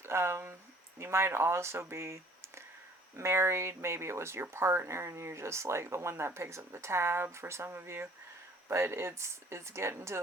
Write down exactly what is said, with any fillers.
Um, you might also be married. Maybe it was your partner and you're just like the one that picks up the tab for some of you. But it's it's getting to